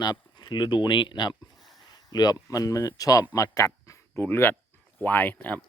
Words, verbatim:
นะครับฤดูนี้นะครับเหลือบมันมันชอบมากัดดูดเลือดควายนะครับ